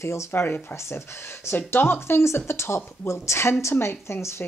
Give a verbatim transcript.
feels very oppressive. So dark things at the top will tend to make things feel